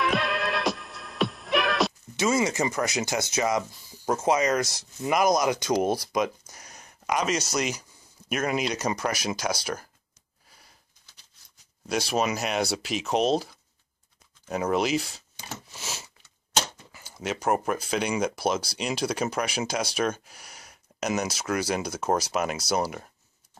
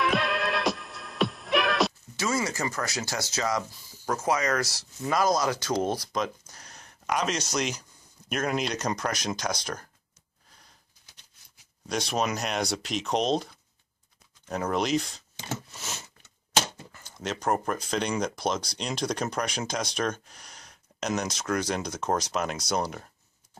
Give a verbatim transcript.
Doing the compression test job requires not a lot of tools, but obviously you're going to need a compression tester. This one has a peak hold and a relief, the appropriate fitting that plugs into the compression tester and then screws into the corresponding cylinder.